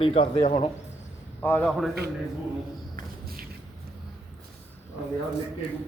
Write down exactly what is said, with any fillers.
ਕੀ ਕਰਦੇ ਆ ਹੁਣ ਆ ਜਾ ਹੁਣ ਇੱਧਰ ਨਿੰਬੂ ਨੂੰ ਆਉਂਦੇ ਆ ਨਿੱਕੇ